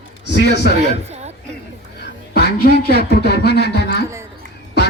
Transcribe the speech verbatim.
CSR గారు పంచాయతీ అప్పుడు తరఫున అంటానా